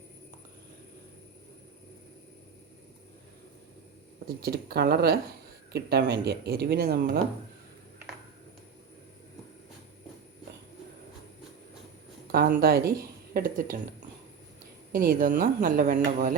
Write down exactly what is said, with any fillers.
ഇച്ചിരി കളറ് കിട്ടാൻ വേണ്ടിയാണ്. എരിവിന് നമ്മൾ കാന്താരി എടുത്തിട്ടുണ്ട്. ഇനി ഇതൊന്ന് നല്ല വെണ്ണ പോലെ